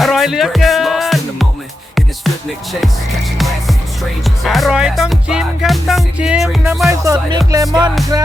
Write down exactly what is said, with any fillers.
อร่อยเหลือเกินอร่อยต้องชิมครับต้องชิมน้ำอ้อยสดมิกเลมอนครับ